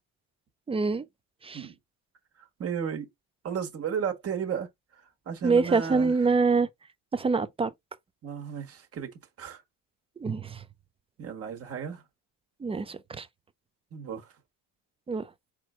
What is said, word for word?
إمم. إمم. مِيَّة، مِيَّة. خلاص نبقى نلعب تاني بقى، عشان ماشي أنا عشان عشان أقطّعك. آه ماشي، كده، كده. ماشي. يالّا عايزة حاجة؟ لا شكرًا. باي. باي.